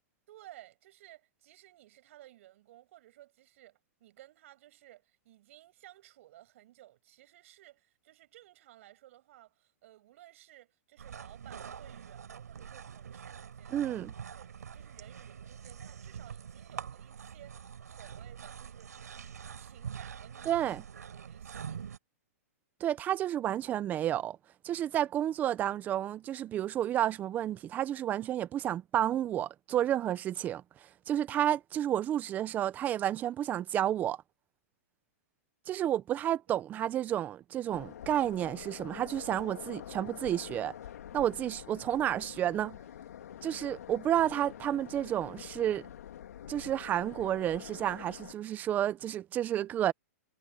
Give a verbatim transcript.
对，就是即使你是他的员工，或者说即使你跟他就是已经相处了很久，其实是就是正常来说的话，呃，无论是就是老板对员工，或者说同事之间，或者嗯，说是就是人与人之间，他至少已经有了一些所谓的就是情感和你相对。处的维系。对，他就是完全没有，就是在工作当中，就是比如说我遇到什么问题，他就是完全也不想帮我做任何事情，就是他就是我入职的时候，他也完全不想教我，就是我不太懂他这种这种概念是什么，他就是想让我自己全部自己学，那我自己学我从哪儿学呢？就是我不知道他他们这种是就是韩国人是这样，还是就是说就是这是个个